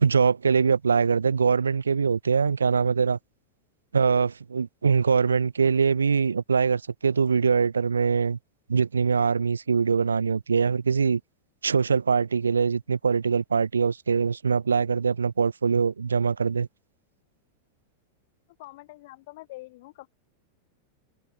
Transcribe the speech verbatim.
Job के लिए भी अप्लाई करते हैं, गवर्नमेंट के भी होते हैं, क्या नाम है तेरा, गवर्नमेंट के लिए भी अप्लाई कर सकती है तू वीडियो एडिटर में, जितनी भी आर्मीज की वीडियो बनानी होती है, या फिर किसी सोशल पार्टी के लिए, जितनी पॉलिटिकल पार्टी है उसके, उसमें अप्लाई कर दे, अपना पोर्टफोलियो जमा कर दे। तो गवर्नमेंट एग्जाम तो मैं दे रही हूँ कब।